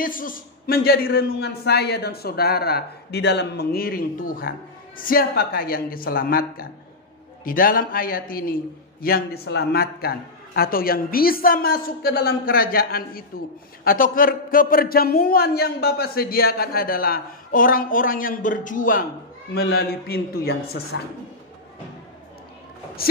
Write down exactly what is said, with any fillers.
Yesus menjadi renungan saya dan saudara di dalam mengiring Tuhan. Siapakah yang diselamatkan? Di dalam ayat ini, yang diselamatkan atau yang bisa masuk ke dalam kerajaan itu atau ke, ke perjamuan yang Bapa sediakan adalah orang-orang yang berjuang melalui pintu yang sesat.